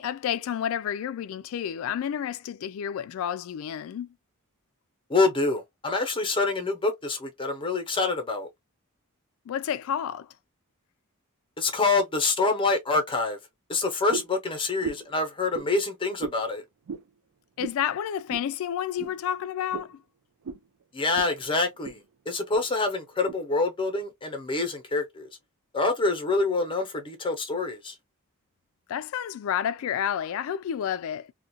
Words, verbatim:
updates on whatever you're reading too. I'm interested to hear what draws you in. Will do. I'm actually starting a new book this week that I'm really excited about. What's it called? It's called The Stormlight Archive. It's the first book in a series, and I've heard amazing things about it. Is that one of the fantasy ones you were talking about? Yeah, exactly. It's supposed to have incredible world building and amazing characters. The author is really well known for detailed stories. That sounds right up your alley. I hope you love it.